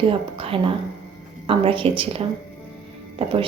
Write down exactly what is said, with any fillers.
তুই আপু খায় না, আমরা খেয়েছিলাম। তারপর